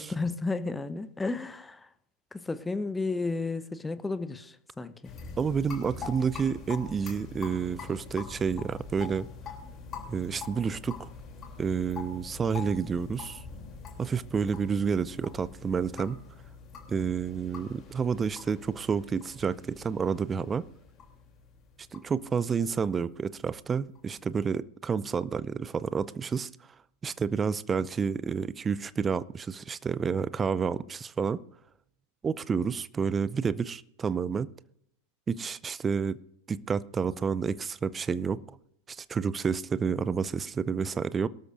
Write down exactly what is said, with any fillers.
İstersen yani. Kısa film bir seçenek olabilir sanki. Ama benim aklımdaki en iyi e, first date şey ya böyle e, işte buluştuk, e, sahile gidiyoruz. Hafif böyle bir rüzgar esiyor, tatlı Meltem. E, Havada işte çok soğuk değil sıcak değil, tam arada bir hava. İşte çok fazla insan da yok etrafta. İşte böyle kamp sandalyeleri falan atmışız. İşte biraz belki e, iki üç bira almışız işte veya kahve almışız falan. Oturuyoruz böyle birebir tamamen. Hiç işte dikkat dağıtan ekstra bir şey yok. İşte çocuk sesleri, araba sesleri vesaire yok.